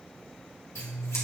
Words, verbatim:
(no speech)